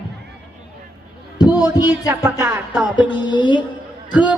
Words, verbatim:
ผู้ที่จะประกาศต่อไปนี้คือ